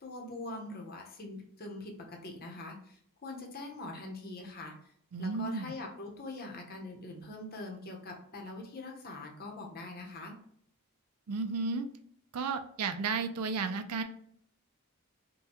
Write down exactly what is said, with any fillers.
ตัวบวมหรือว่าซึมซึมผิดปกตินะคะควรจะแจ้งหมอทันทีค่ะอืแล้วก็ถ้าอยามกรู้ตัวอย่างอาการอื่นๆเพิ่มเติมเกี่ยวกับแต่ละวิธีรักษาก็บอกได้นะคะ อือฮึก็อยากได้ตัวอย่างอาการ